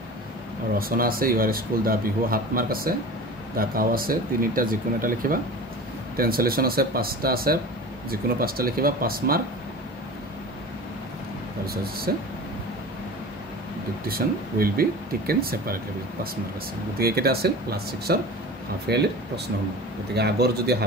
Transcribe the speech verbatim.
ৰচনা আছে, U R school, দা বিহু সাত মাৰ্ক আছে, দা কাউ আছে তিনিটা, যিকোনো এটা লিখিবা। ট্ৰেন্সলেশ্যন আছে পাঁচটা আছে, যিকোনো পাঁচটা লিখিবা, পাঁচ মাৰ্ক। তাৰপিছত আছে ডিক্টেশ্যন উইল বি টেকেন ছেপাৰেটলি, পাঁচ মাৰ্ক আছে। গতিকে এইকেইটা আছিল ক্লাছ ছিক্সৰ হাফ ইয়াৰলিৰ প্ৰশ্নসমূহ। গতিকে আগৰ যদি